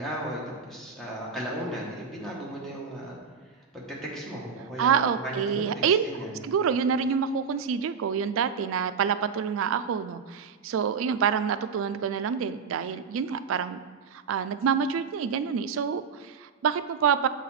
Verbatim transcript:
away tapos, ah, kalaunan, eh, binago mo na yung, ah, pagte-text mo o kaya Ah, quality of okey. text, Ayun ganyan. siguro yun na rin yung mako-consider ko, yung dati na palapatol nga ako 'no. So yun parang natutunan ko na lang din dahil yun nga parang, ah, nagma-matured na, eh, gano'n, eh. So bakit mo pa pa